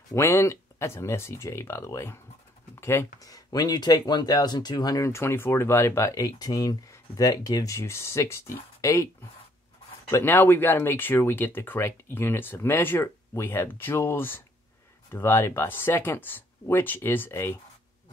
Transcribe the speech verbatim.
When, that's a messy J, by the way, okay? When you take one thousand two hundred twenty-four divided by eighteen, that gives you sixty-eight. But now we've got to make sure we get the correct units of measure. We have joules divided by seconds, which is a